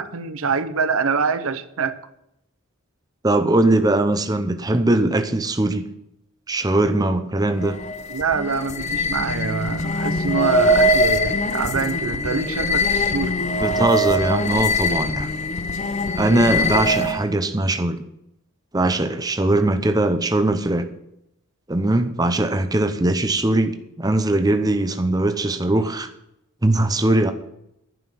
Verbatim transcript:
مش عايش بقى، لا انا بعيش عشان اكل. طب قول لي بقى مثلا، بتحب الاكل السوري، الشاورما والكلام ده؟ لا لا، ما بيجيش معايا، بحس ان هو اكل تعبان كده. انت ليك شكلك في السوري. بتهزر يا عم؟ اه طبعا يعني. انا بعشق حاجه اسمها شاورما. بعشق الشاورما كده، شاورما الفراخ. تمام، بعشقها كده في العيش السوري. انزل اجيب لي سندوتش صاروخ مع سوري.